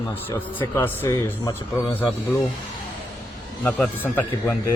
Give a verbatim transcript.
Od C-klasy, jeżeli macie problem z AdBlue, nakład to są takie błędy.